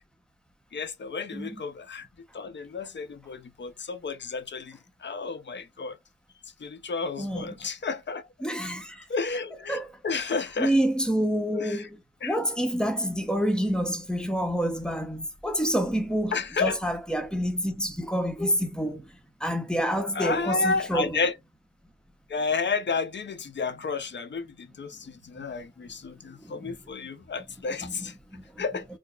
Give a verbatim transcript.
Yes, now when they wake up, ah, the turn they not see anybody, but somebody's actually. Oh my God, spiritual Mm. husband. Wait, oh, what if that is the origin of spiritual husbands? What if some people just have the ability to become invisible and they are out there causing Ah, and trouble? then I heard they are doing it to their crush. That maybe they toast to it, you know, I agree. So they're coming for you at night.